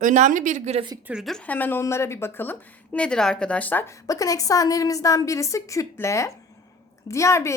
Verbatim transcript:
önemli bir grafik türüdür. Hemen onlara bir bakalım. Nedir arkadaşlar? Bakın eksenlerimizden birisi kütle. Diğer bir